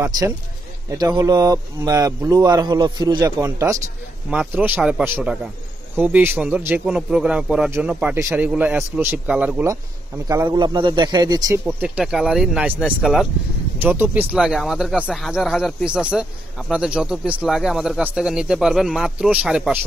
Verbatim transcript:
পাচ্ছেন এটা হলো ব্লু আর হলো ফিরোজা কন্ট্রাস্ট, মাত্র সাড়ে পাঁচশো টাকা। খুবই সুন্দর, যে কোনো প্রোগ্রামে পরার জন্য পার্টি শাড়িগুলো এক্সক্লুসিভ কালারগুলা। আমি কালারগুলো আপনাদের দেখাই দিচ্ছি, প্রত্যেকটা কালারই নাইস নাইস কালার। যত পিস লাগে আমাদের কাছে হাজার হাজার পিস আছে, আপনাদের যত পিস লাগে আমাদের কাছ থেকে নিতে পারবেন মাত্র সাড়ে পাঁচশো